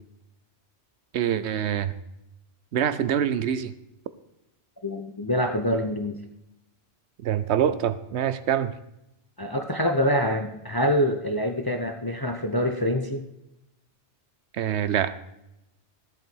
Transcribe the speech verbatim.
إيه بيلعب في الدوري الإنجليزي؟ بيلعب في الدوري الانجليزي. ده انت لقطة، ماشي كمل. اكتر حاجه بتابعها يعني، هل اللعيب بتاعي ده بيلعب في الدوري الفرنسي؟ إيه لا.